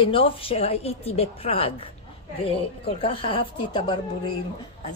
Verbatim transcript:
נוף שראיתי בפראג, וכל כך אהבתי את הברבורים.